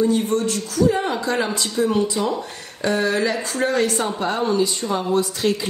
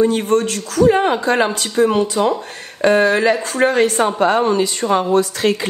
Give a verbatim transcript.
Au niveau du cou là, un col un petit peu montant, euh, la couleur est sympa, on est sur un rose très clair.